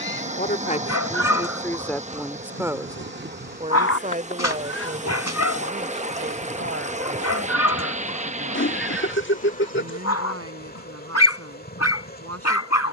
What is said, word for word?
Water pipes usually freeze up when exposed, or inside the walls where the heat is weak. And then drying it in the hot sun. Wash it